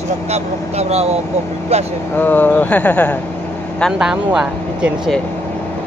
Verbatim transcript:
Rekam rekam rawopo bebas. Oh. Kan tamu ah, izin sih.